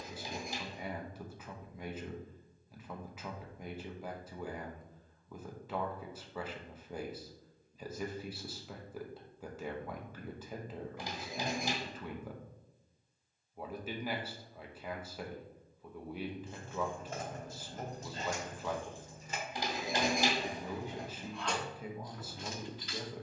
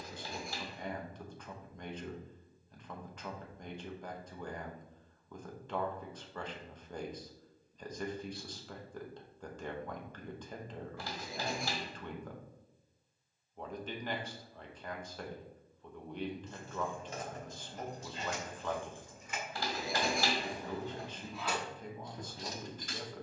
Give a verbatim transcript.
is moved from An to the trumpet major, and from the trumpet major back to An, with a dark expression of face, as if he suspected that there might be a tender understanding between them. What it did next, I can't say, for the wind had dropped, and the smoke was like a cloud. I could note that Sheepdog came on slowly together,